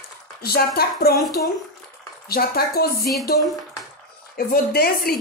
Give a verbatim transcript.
já tá pronto, já tá cozido. Eu vou desligar.